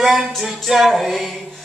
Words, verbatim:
today